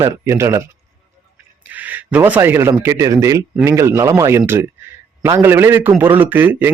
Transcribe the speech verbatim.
Doctor என்றனர். விவசாயிகளிடம் கேட்டறிந்தேன், நீங்கள் நலமா என்று. நாங்கள் விளைவிக்கும் பொருளுக்கு